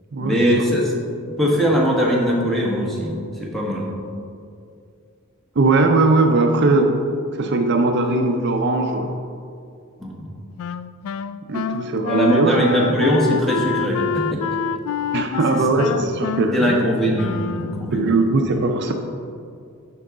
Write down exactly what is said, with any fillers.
Ouais, Mais ça d'accord. s- on peut faire la mandarine Napoléon aussi, c'est pas mal. Ouais, ouais, ouais, bah après, que ce soit avec de la mandarine ou de l'orange, le tout c'est Ah, vrai. la Mais ouais, mandarine Napoléon, c'est très sucré. ah C'est bah ça, ouais, ça c'est sûr que c'est l'inconvénient. c'est que L'inconvénient. le goût, c'est pas forcément